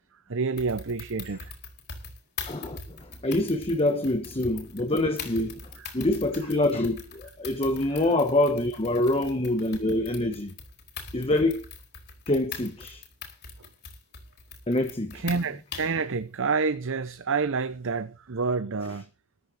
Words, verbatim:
Really appreciate it. I used to feel that way too, but honestly, with this particular group, it was more about the overall mood and the energy. It's very kinetic, kinetic. Kinet- kinetic. I just I like that word. Uh,